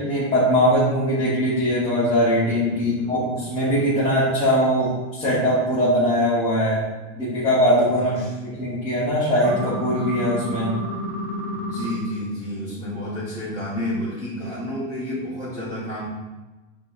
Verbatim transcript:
ये पद्मावत मूवी देख लीजिए दो हज़ार अठारह की, वो उसमें भी कितना अच्छा वो सेटअप पूरा बनाया हुआ है। दीपिका पादुकोण हाँ श- एक्टिंग की है ना, हाँ शाहिद हाँ कपूर भी है उसमें। जी जी जी, उसमें बहुत अच्छे गाने, बल्कि गानों पे ये बहुत ज्यादा काम